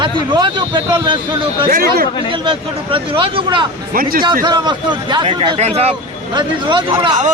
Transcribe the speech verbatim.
ప్రతిరోజు petrol వేస్తుండు, diesel వేస్తుండు, ప్రతిరోజు కూడా నిత్యావసర వస్తువులు గ్యాస్ ప్రతిరోజు కూడా